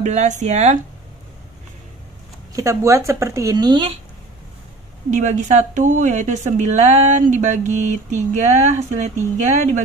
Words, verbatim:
belas ya. Kita buat seperti ini, dibagi satu yaitu sembilan, dibagi tiga hasilnya tiga, dibagi